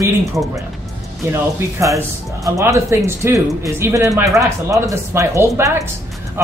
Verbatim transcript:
reading program, you know, because a lot of things too is, even in my racks, a lot of this, my holdbacks